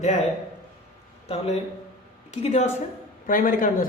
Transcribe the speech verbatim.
দেয় তাহলে কি কি দেওয়া আছে? Primary current